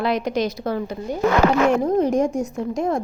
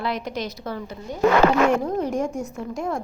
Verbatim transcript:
చాలా అయితే టేస్ట్గా ఉంటుంది. నేను వీడియో తీస్తుంటే